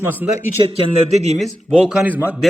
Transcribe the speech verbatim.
oluşmasında iç etkenler dediğimiz volkanizma,